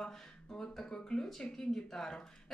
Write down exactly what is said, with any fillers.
вот такой ключик и гитару.